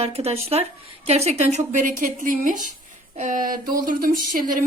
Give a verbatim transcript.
Arkadaşlar gerçekten çok bereketliymiş. Ee, doldurduğum şişelerimi